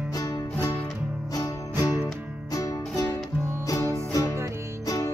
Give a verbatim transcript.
(no speech)